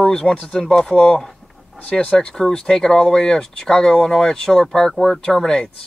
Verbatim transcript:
Cruise once it's in Buffalo. C S X Cruise, take it all the way to Chicago, Illinois at Schiller Park where it terminates.